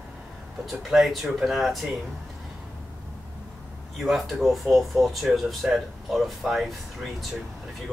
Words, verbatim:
But to play two up in our team, you have to go four four two, as I've said, or a five three two. And if you go